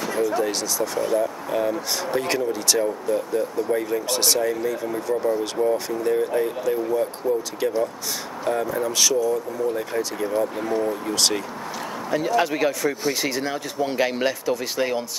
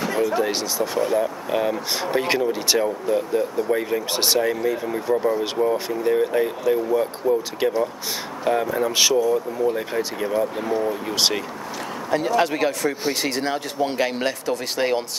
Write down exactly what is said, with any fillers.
holidays and stuff like that. Um, but you can already tell that the, the wavelength's the same, even with Robbo as well. I think they, they, they all work well together. Um, and I'm sure the more they play together, the more you'll see. And as we go through pre-season now, just one game left, obviously, on